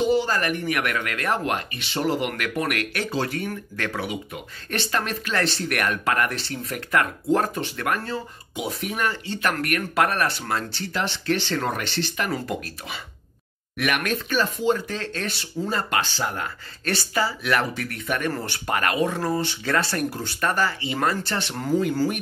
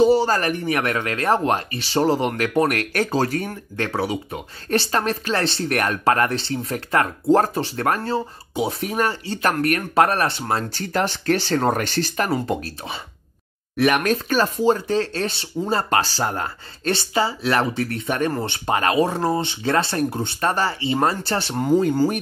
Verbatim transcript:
toda la línea verde de agua y solo donde pone Ecogin de producto. Esta mezcla es ideal para desinfectar cuartos de baño, cocina y también para las manchitas que se nos resistan un poquito. La mezcla fuerte es una pasada. Esta la utilizaremos para hornos, grasa incrustada y manchas muy muy